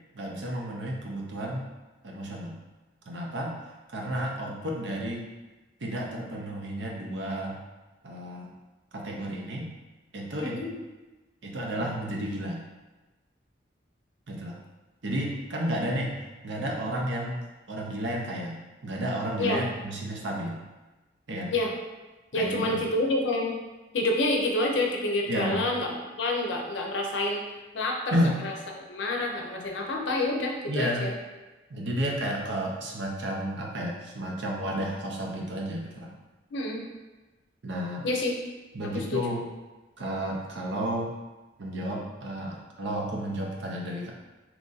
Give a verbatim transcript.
nggak bisa memenuhi kebutuhan emosional. Kenapa? Karena output dari tidak terpenuhinya dua uh, kategori ini itu itu adalah menjadi gila. Gitu. Jadi kan nggak ada nih, nggak ada orang yang orang gila yang kaya, nggak ada orang gila yeah. yang mesinnya stabil, ya kan? Iya, ya cuman gitu aja kan, hidupnya gitu aja di pinggir yeah. jalan, nggak makan, nggak nggak ngerasain lapar, nggak ngerasain marah, nggak ngerasain apa apa, ya udah gitu yeah. aja. Jadi dia kayak ke semacam apa ya, semacam wadah kosong gitu aja gitu kan. Hmm. Nah, ya sih. Begitu ka kalau menjawab, uh, kalau aku menjawab pertanyaan dari Kak.